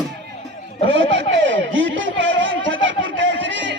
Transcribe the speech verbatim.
रोहतक के जीतू पहलवान छतरपुर केसरी